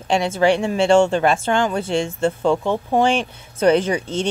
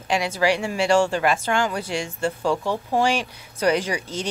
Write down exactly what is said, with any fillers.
and it's right in the middle of the restaurant, which is the focal point. So as you're eating